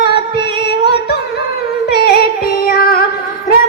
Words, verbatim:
आती हो तुम बेटियां